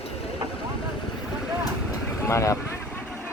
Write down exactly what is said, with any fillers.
มาแล้ว